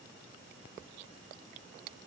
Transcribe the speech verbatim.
(no speech)